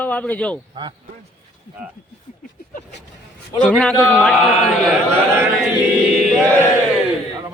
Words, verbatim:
આપણે જોઉં જુનાગઢ